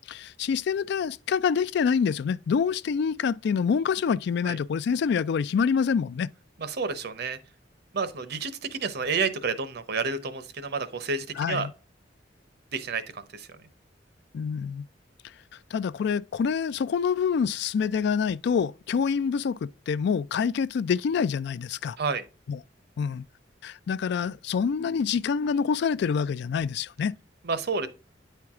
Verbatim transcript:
システム化ができてないんですよね。どうしていいかっていうのを文科省が決めなはい。いと、これ先生の役割決まりませんもんね。ま、そうでしょうね。まあ、その技術的にはその エーアイ とかでどんどんこうやれると思うんですけど、まだこう政治的にはい。はできてないって感じですよね。うん。ただこれこれ、そこの部分進めていかないと、教員不足ってもう解決できないじゃないですか。はい。もう。うん。だから、そんなに時間が残されてるわけじゃないですよね。ま、そうで